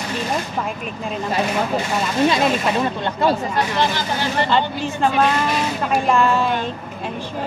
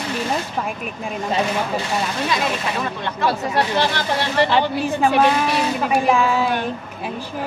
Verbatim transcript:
Bilas, paki-click na rin ang button para kunya na likadong natulakaw sa at please naman paki-like and share.